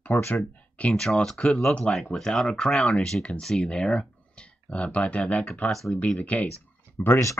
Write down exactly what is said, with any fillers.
portrait King Charles could look like without a crown, as you can see there. Uh, but uh, that could possibly be the case. British